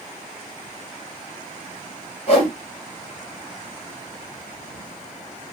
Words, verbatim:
(no speech)